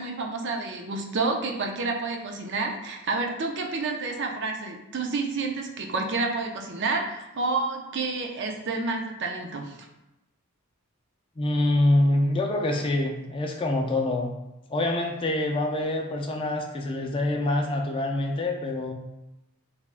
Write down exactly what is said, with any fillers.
Muy famosa de Gusteau, que cualquiera puede cocinar. A ver, ¿tú qué opinas de esa frase? ¿Tú sí sientes que cualquiera puede cocinar o que esté más de talento? Mm, yo creo que sí, es como todo. Obviamente va a haber personas que se les dé más naturalmente, pero